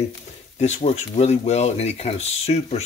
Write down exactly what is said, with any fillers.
This works really well in any kind of soup or